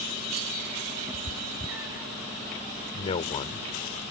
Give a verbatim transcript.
No one.